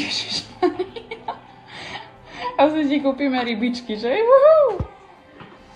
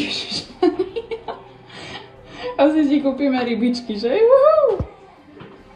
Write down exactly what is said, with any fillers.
Asi ti kúpime rybičky, že? Uhú.